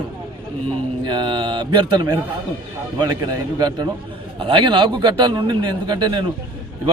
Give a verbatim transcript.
అభ్యర్థన మేరకు ఇవాళ ఇక్కడ ఇల్లు కట్టడం, అలాగే నాకు కట్టాలని ఉండింది. ఎందుకంటే నేను